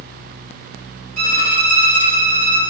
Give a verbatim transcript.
(no speech)